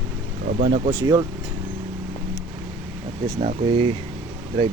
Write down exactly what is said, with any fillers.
Kaban ako si Yolt. At least na ako'y